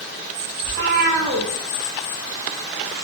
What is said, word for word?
Ow!